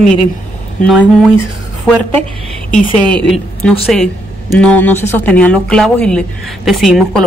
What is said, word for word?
Miren, no es muy fuerte y se, no sé, no, no se sostenían los clavos y le decidimos colocar